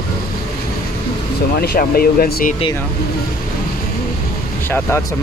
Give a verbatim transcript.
So, mani siya ang Bayugan City, no? Shoutout sa